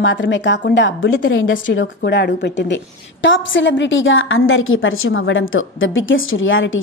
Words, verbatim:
మాత్రమే కాకుండా బుల్లితెర ఇండస్ట్రీలోకి కూడా అడుగుపెట్టింది. టాప్ సెలబ్రిటీగా అందరికీ పరిచయం అవ్వడంతో ద బిగ్గెస్ట్ రియాలిటీ